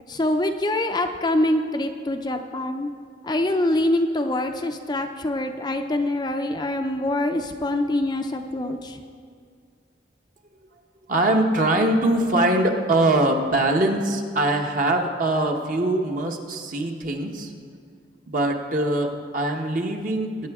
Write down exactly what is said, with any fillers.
So with your upcoming trip to Japan, are you leaning towards a structured itinerary or a more spontaneous approach? I'm trying to find a balance. I have a few must see things, but uh, I'm leaving